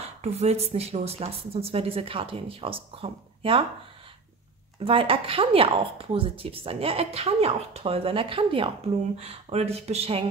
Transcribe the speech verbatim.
du willst nicht loslassen, sonst wäre diese Karte hier nicht rausgekommen, ja? Weil er kann ja auch positiv sein, ja, er kann ja auch toll sein, er kann dir auch Blumen oder dich beschenken